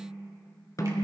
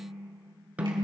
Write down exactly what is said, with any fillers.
(no speech)